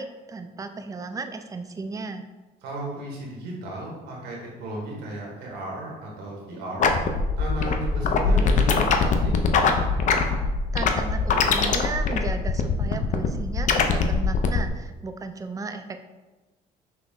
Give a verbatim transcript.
tanpa kehilangan esensinya. tantangan terbesarnya biasanya apa sih? Tantangan utamanya menjaga supaya puisinya tetap bermakna, bukan cuma efek